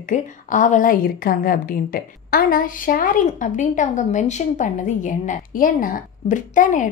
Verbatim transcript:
ஆவலாக இருக்காங்க அப்படின்ட்டு. ஆனால் ஷேரிங் அப்படின்ட்டு அவங்க மென்ஷன் பண்ணது என்ன? ஏன்னா பிரிட்டனோட